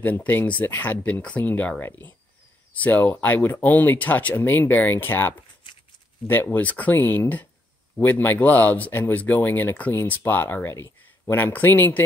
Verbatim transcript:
than things that had been cleaned already. So I would only touch a main bearing cap that was cleaned with my gloves and was going in a clean spot already. When I'm cleaning things,